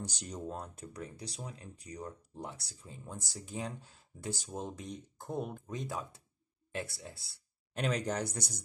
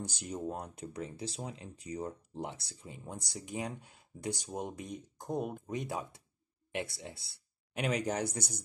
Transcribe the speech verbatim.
So you want to bring this one into your lock screen. Once again, this will be called Reduct X S. Anyway guys, this is